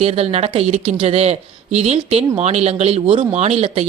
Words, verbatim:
தேர்தல் நடக்க இருக்கின்றது. இதில் தென் மாநிலங்களில் ஒரு மாநிலத்தை